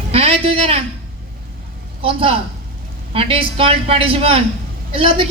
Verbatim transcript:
হ্যাঁ তুই জানা কোনটা? What is called participle?